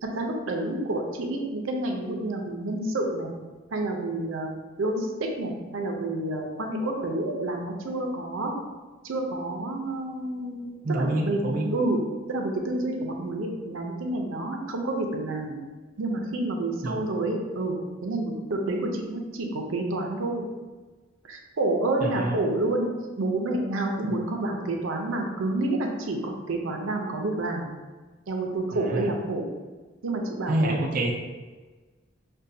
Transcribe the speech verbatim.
Thật ra lúc đấy của chị những cái ngành như là nhân sự này, hay là về uh, logistics này, hay là về uh, quan hệ quốc tế là nó chưa có chưa có tức là về ừ, tức là về cái tư duy của mọi người ấy, là những cái ngành đó không có việc để làm. Nhưng mà khi mà về sau rồi ấy, ừ, cái ngành đợt đấy của chị chỉ có kế toán thôi. Khổ ơi là khổ luôn, bố mẹ nào cũng muốn con làm kế toán mà cứ nghĩ là chỉ có kế toán nào có việc làm. Em ơi tôi khổ đây là khổ. Nhưng mà chị bảo Thế hệ của chị